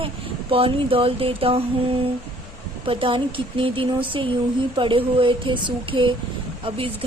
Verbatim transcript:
पानी डाल देता हूँ। पता नहीं कितने दिनों से यूं ही पड़े हुए थे सूखे। अब इस